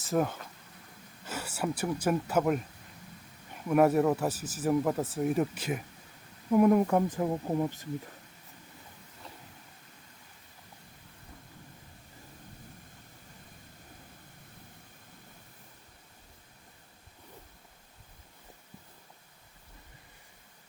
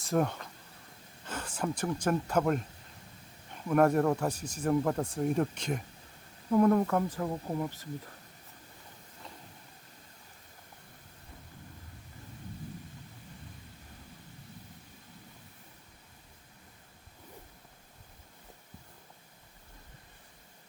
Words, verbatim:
삼층 전탑을 문화재로 다시 지정받아서 이렇게 너무너무 감사하고 고맙습니다.